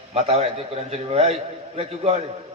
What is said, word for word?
Mata awake Quran Syarif wae, kowe juga.